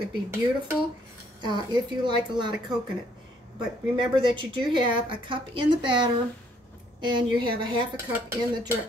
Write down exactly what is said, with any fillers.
It'd be beautiful uh, if you like a lot of coconut. But remember that you do have a cup in the batter, and you have a half a cup in the